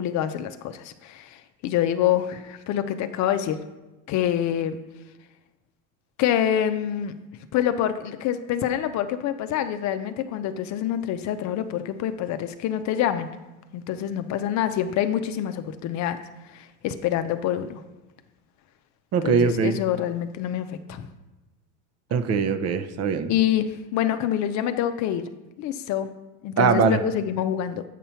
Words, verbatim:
obligado a hacer las cosas. Y yo digo, pues lo que te acabo de decir, que, que pues lo peor, que es pensar en lo peor que puede pasar. Y realmente cuando tú estás en una entrevista de trabajo, lo peor que puede pasar es que no te llamen. Entonces no pasa nada, siempre hay muchísimas oportunidades esperando por uno. Ok, Entonces ok. eso realmente no me afecta. Ok, ok, está bien. Y bueno, Camilo, yo ya me tengo que ir. Listo. Ah, Entonces luego vale. seguimos jugando.